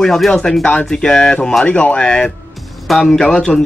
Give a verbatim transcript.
配合呢個聖誕節嘅同埋呢個誒八五九一進